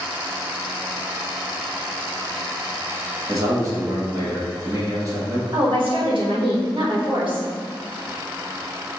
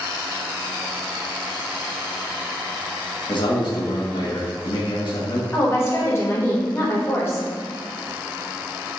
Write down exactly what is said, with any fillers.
As I was the world leader, you mean the antenna? Oh, I started in my knee, not my force.